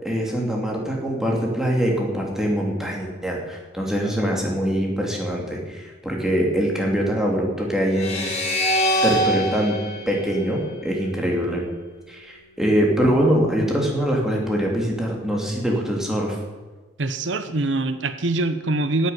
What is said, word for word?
Eh, Santa Marta comparte playa y comparte montaña, entonces eso se me hace muy impresionante, porque el cambio tan abrupto que hay en territorio tan pequeño es increíble. Eh, pero bueno, hay otras zonas las cuales podrías visitar, no sé si te gusta el surf. El surf, no, aquí yo como vivo